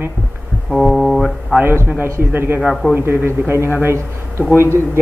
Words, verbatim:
और आईओएस में गाइस इस तरीके का आपको इंटरफेस दिखाई देगा गाइस। तो कोई